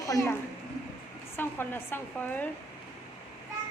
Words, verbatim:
คนละสองคนละสองคน